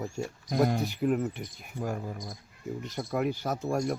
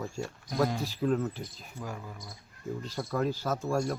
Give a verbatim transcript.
बत्तीस किलोमीटरची. बरं बरं बरं. एवढी सकाळी सात वाजल्या